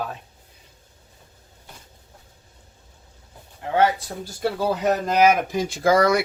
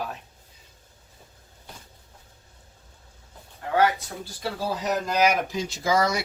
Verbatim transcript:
Alright, so I'm just going to go ahead and add a pinch of garlic.